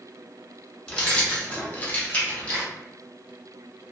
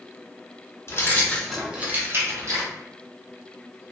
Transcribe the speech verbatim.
(no speech)